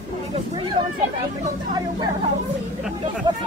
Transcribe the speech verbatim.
He goes, where are you going to? The entire warehouse.